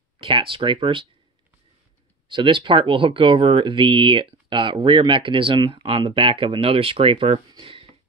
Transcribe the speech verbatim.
cat scrapers. So this part will hook over the uh, rear mechanism on the back of another scraper,